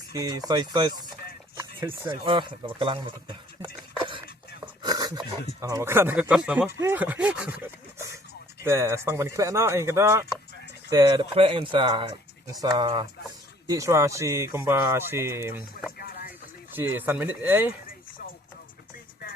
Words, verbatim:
Soy soy soy. Oh, dapat kelang maksudnya. Ah, makan kekos sama. Teh, setang bani klek nak yang kada. Teh, the klek inside, inside. Each one she kumba she she san minute eh.